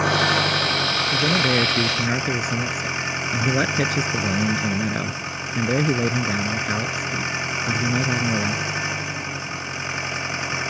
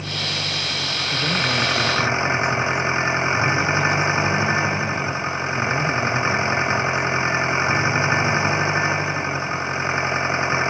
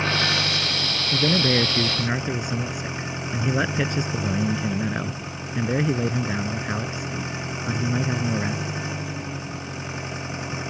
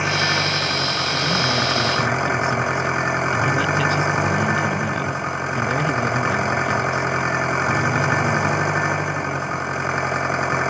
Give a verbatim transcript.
Beginner Berry Tea came into the sense, and he let ditches belong into a meadow, and there he laid him down on a couch, and he might have no rest.